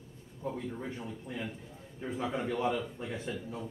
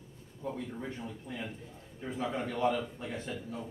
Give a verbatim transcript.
what we'd originally planned. There's not going to be a lot of, like I said, no